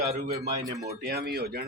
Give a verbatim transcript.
ਚਾਰੂ ਵੇ ਮਾਇਨੇ ਮੋਟੀਆਂ ਵੀ ਹੋ ਜਾਣ